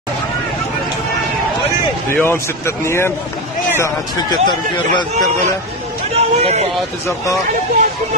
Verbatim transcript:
اليوم ستة اثنين ساحة شركة تربية رماد كربلاء، قبعات الزرقاء.